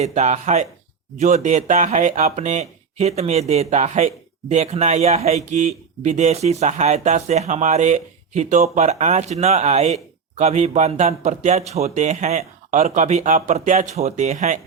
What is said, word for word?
देता है, जो देता है अपने हित में देता है। देखना यह है कि विदेशी सहायता से हमारे हितों पर आंच न आए। कभी बंधन प्रत्यक्ष होते हैं और कभी अप्रत्यक्ष होते हैं।